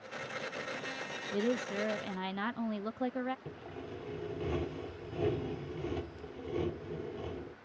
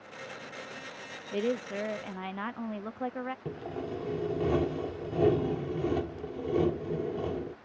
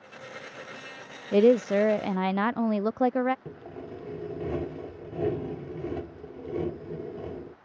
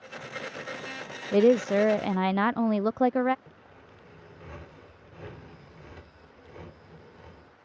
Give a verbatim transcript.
It is, sir, and I not only look like a rat